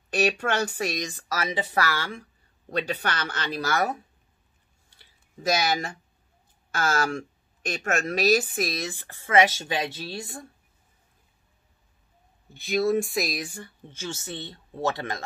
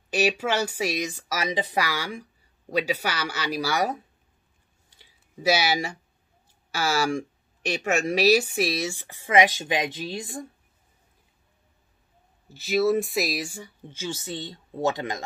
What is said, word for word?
April says on the farm with the farm animal. Then um, April, May says fresh veggies. June says juicy watermelon.